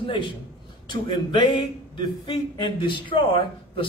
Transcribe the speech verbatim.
nation to invade, defeat, and destroy the